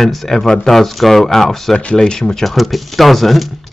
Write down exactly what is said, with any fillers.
ever does go out of circulation, which I hope it doesn't,